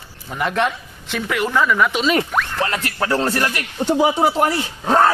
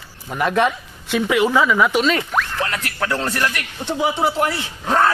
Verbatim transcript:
Managan? Siyempre una na nato ni. Wala, Chik. Padong na sila, Chik. Utsa buhato na to, ani. Run!